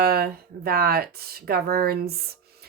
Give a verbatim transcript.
that governs